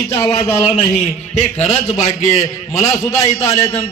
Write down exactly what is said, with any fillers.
आवाज आला नाही हे खरंच भाग्य. मला सुद्धा इथं आल्यानंतर